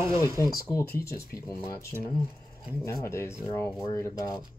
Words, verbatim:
I don't really think school teaches people much, you know. I think nowadays they're all worried about